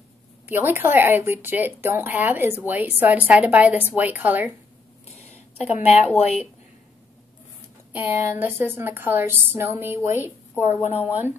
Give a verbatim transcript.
The only color I legit don't have is white, so I decided to buy this white color. It's like a matte white. And this is in the color Snow Me White or one oh one.